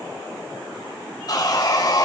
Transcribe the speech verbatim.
(no speech)